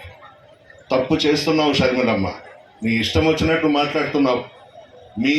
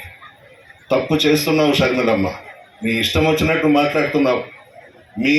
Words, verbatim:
తప్పు చేస్తున్నావు షర్మిలమ్మ, నీ ఇష్టం వచ్చినట్టు మాట్లాడుతున్నావు. మీ